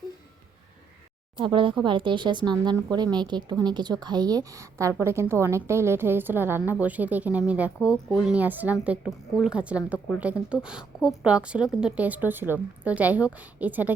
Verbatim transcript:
তারপরে দেখো বাড়িতে এসে স্নান দান করে মেয়েকে একটুখানি কিছু খাইয়ে তারপরে কিন্তু অনেকটাই লেট হয়ে গেছিলো। রান্না বসিয়ে দিয়ে এখানে আমি দেখো কুল নিয়ে আসছিলাম, তো একটু কুল খাচ্ছিলাম। তো কুলটা কিন্তু খুব টক ছিল কিন্তু টেস্টও ছিল। তো যাই হোক ইচ্ছাটা